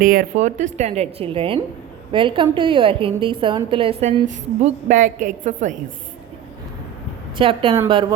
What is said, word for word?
Dear fourth standard children, welcome to your Hindi seventh lessons book back exercise. Chapter number one.